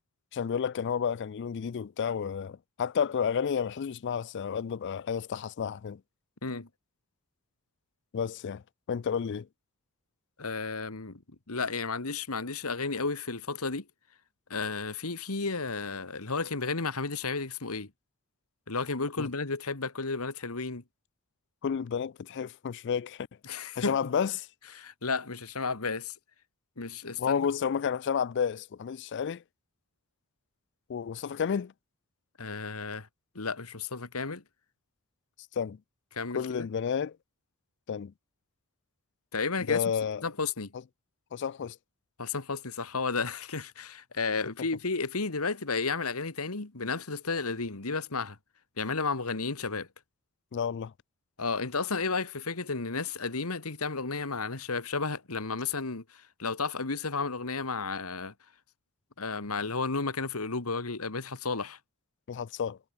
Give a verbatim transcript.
عشان بيقول لك كان هو بقى كان لون جديد وبتاع، وحتى بتبقى اغاني ما حدش بيسمعها، بس اوقات ببقى عايز افتحها اسمعها كده. امم. بس يعني وانت قول لي ايه. أم، لا يعني ما عنديش ما عنديش اغاني قوي في الفتره دي. أه في في أه اللي هو اللي كان بيغني مع حميد الشاعري ده اسمه ايه؟ اللي هو كان بيقول كل البنات بتحبك، كل البنات حلوين. كل البنات بتحب مش فاكر. هشام عباس. لا مش هشام عباس. مش ما هو استنى. بص، هما كانوا هشام عباس وحميد الشاعري ومصطفى كامل. أه لا مش مصطفى كامل. استنى. كمل كل كده. البنات. استنى. تقريبا كان اسمه ده حسام حسني. حس- حسام حسني. حسام حسني صح هو ده. آه، في في في دلوقتي بقى يعمل اغاني تاني بنفس الستايل القديم دي بسمعها. بيعملها مع مغنيين شباب. لا والله. اه انت اصلا ايه رايك في فكره ان ناس قديمه تيجي تعمل اغنيه مع ناس شباب، شبه لما مثلا لو تعرف ابي يوسف عمل اغنيه مع آه، آه، مع اللي هو النور مكانه في القلوب، الراجل آه، مدحت صالح. مدحت صالح.